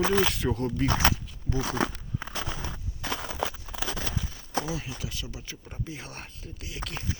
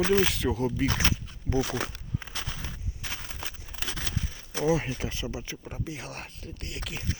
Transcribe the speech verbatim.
З цього боку. О, яка собачка пробігла, сліди які.